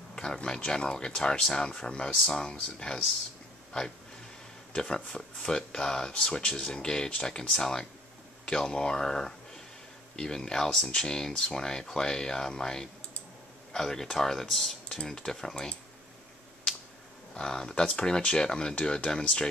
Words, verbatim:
kind of my general guitar sound for most songs. It has my different foot, foot uh, switches engaged. I can sound like Gilmour, even Alice in Chains when I play uh, my other guitar that's tuned differently. Uh, but that's pretty much it. I'm going to do a demonstration